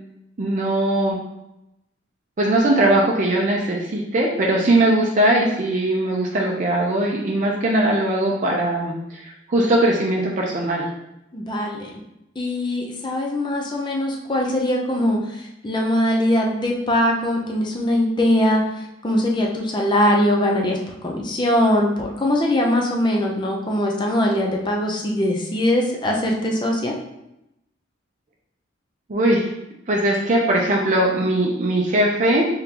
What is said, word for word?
no, pues no es un trabajo que yo necesite, pero sí me gusta y sí me gusta lo que hago y y más que nada lo hago para justo crecimiento personal. ¿Y sabes más o menos cuál sería como la modalidad de pago? ¿Tienes una idea? ¿Cómo sería tu salario? ¿Ganarías por comisión? Por, ¿cómo sería más o menos, no? Como esta modalidad de pago si decides hacerte socia. Uy, pues es que, por ejemplo, mi mi jefe